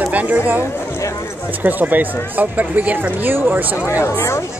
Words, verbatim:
The vendor though? It's Crystal Basics. Oh, but we get it from you or someone else?